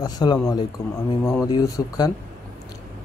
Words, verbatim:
আসসালামু আলাইকুম, আমি মোহাম্মদ ইউসুফ খান।